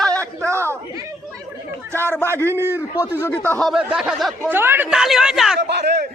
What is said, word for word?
একটা চার বাঘিনীর প্রতিযোগিতা হবে, দেখা যাক।